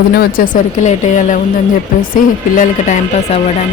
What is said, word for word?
వదిన వచ్చేసరికి లేట్ అయ్యేలా ఉందని చెప్పేసి పిల్లలకి టైంపాస్ అవ్వడానికి